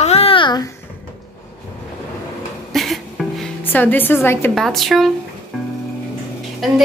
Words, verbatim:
Ah! So this is like the bathroom.